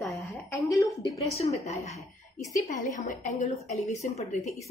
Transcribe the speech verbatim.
बताया है, angle of depression बताया है। इससे पहले हम एंगल ऑफ एलिवेशन पढ़ रहे थे।